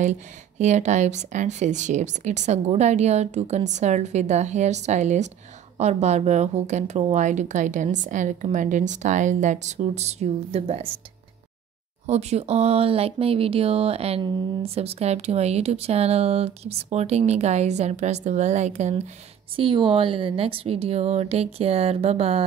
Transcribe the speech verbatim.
hair types and face shapes. It's a good idea to consult with a hairstylist or barber who can provide you guidance and recommended style that suits you the best. Hope you all like my video and subscribe to my YouTube channel. Keep supporting me guys and press the bell icon. See you all in the next video. Take care. Bye bye.